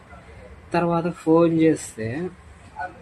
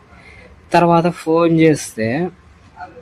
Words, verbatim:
తర్వాత ఫోన్ చేస్తే